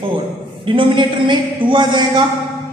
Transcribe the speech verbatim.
four, denominator में to आ जाएगा